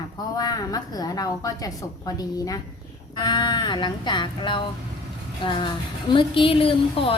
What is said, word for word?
เพราะว่ามะเขือเราก็จะสุกพอดีนะอ่าหลังจากเราเอ่อเมื่อกี้ลืมก่อน